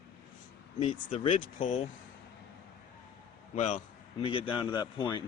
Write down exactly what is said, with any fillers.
meets the ridge pole, well, let me get down to that point.